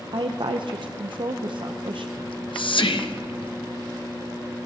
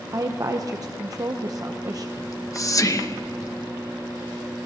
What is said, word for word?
I advise you to control yourself, Vishnu. See,